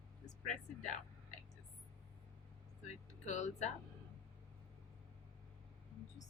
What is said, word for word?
Just press it down like this so it curls up, and just